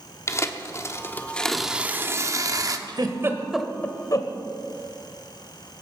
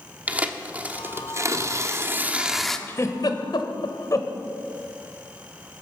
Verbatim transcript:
(no speech)